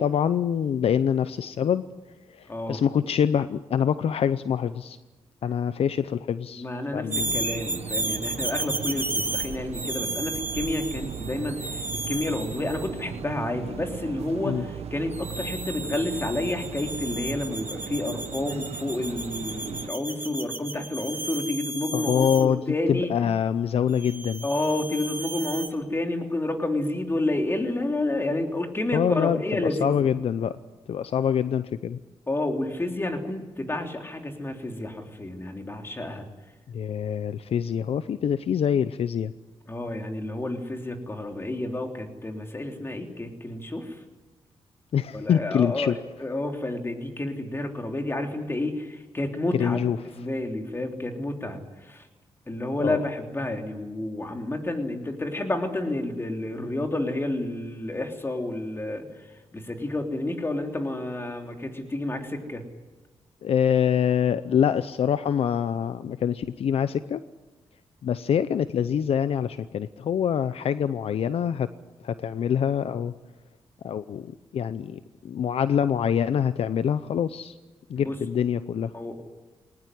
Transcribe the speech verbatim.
طبعا لان نفس السبب. بس ما اه. كنتش ب... انا بكره حاجه اسمها حفظ. انا فاشل في الحفظ ما انا نفس يعني. الكلام فاهم، يعني احنا اغلب كل اللي داخلين علمي كده، بس انا في الكيمياء كانت دايما الكيمياء العضويه انا كنت بحبها عادي، بس اللي هو مم. كانت اكتر حته بتغلس عليا حكايه اللي هي لما بيبقى فيه ارقام فوق العنصر وارقام تحت العنصر وتيجي تدمجهم مع عنصر اه دي تاني. بتبقى مزاوله جدا. اه تيجي تدمجهم مع عنصر تاني ممكن الرقم يزيد ولا يقل، لا لا لا، يعني الكيمياء اه لا الكهربائيه بتبقى صعبه لذيذه. جدا بقى، بتبقى صعبه جدا في كده. اه والفيزياء انا كنت بعشق حاجه اسمها فيزياء حرفيا، يعني بعشقها. يا الفيزياء، هو في في زي الفيزياء. اه يعني اللي هو الفيزياء الكهربائية بقى، وكانت مسائل اسمها ايه ك- كلينشوف ولا اه. كلينشوف. اه اه فدي دي كانت الدايرة الكهربائية دي، عارف انت ايه، كانت متعة كرنجوف. بالنسبة لي فاهم، كانت متعة. اللي هو لا اه بحبها يعني. وعامة انت انت بتحب عامة ال- ال- الرياضة اللي هي الإحصاء وال والاستاتيكا والديناميكا، ولا انت ما ما كانتش بتيجي معاك سكة؟ آه، لا الصراحة ما ما كانتش بتيجي معايا سكة. بس هي كانت لذيذة يعني، علشان كانت هو حاجة معينة هت هتعملها، أو أو يعني معادلة معينة هتعملها، خلاص جبت بص، الدنيا كلها. هو